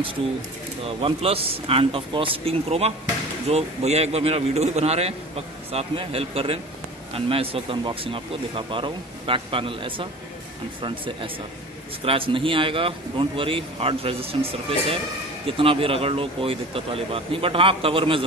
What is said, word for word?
To one plus end of course team Croma, जो भैया एक बार मेरा वीडियो भी बना रहे हैं, साथ में हेल्प कर रहे हैं। एंड मैं इस वक्त अनबॉक्सिंग आपको दिखा पा रहा हूँ। बैक पैनल ऐसा एंड फ्रंट से ऐसा, स्क्रैच नहीं आएगा, don't worry, hard resistant surface है, कितना भी रगड़ लो कोई दिक्कत वाली बात नहीं। बट हाँ, कवर में